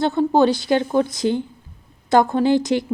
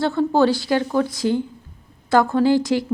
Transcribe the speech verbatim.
যখন পরিষ্কার করছি তখনই ঠিক